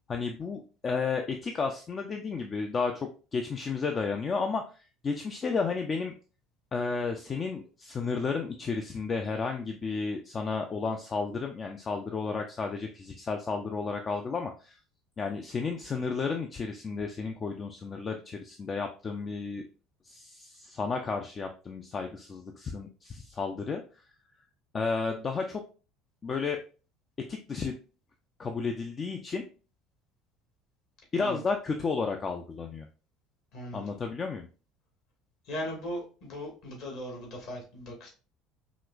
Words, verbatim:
Hani bu, eee, etik aslında dediğin gibi daha çok geçmişimize dayanıyor ama geçmişte de, hani, benim, eee, senin sınırların içerisinde herhangi bir sana olan saldırım, yani, saldırı olarak sadece fiziksel saldırı olarak algılama, yani, senin sınırların içerisinde, senin koyduğun sınırlar içerisinde yaptığım bir sana karşı yaptığım bir saygısızlık, sın saldırı, eee, daha çok, böyle, etik dışı kabul edildiği için biraz Anladım. daha kötü olarak algılanıyor. Anladım. Anlatabiliyor muyum? Yani bu bu bu da doğru, bu da farklı bir bakış